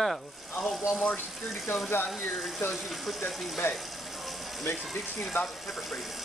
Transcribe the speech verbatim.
I hope Walmart security comes out here and tells you to put that thing back. It makes a big scene about the pepper spray.